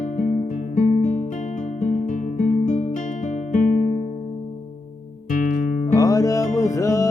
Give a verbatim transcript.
Aramıza